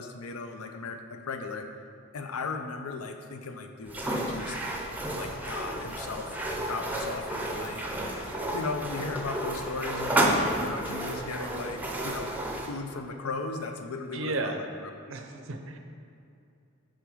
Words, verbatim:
tomato like American, like regular, and I remember like thinking like, dude, he was like God himself, God himself, like, you know, when you hear about those stories, like, you know, he's getting like, you know, food from the crows. That's literally what yeah.